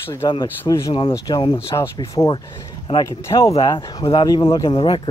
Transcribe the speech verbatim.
Actually done an exclusion on this gentleman's house before, and I can tell that without even looking at the record.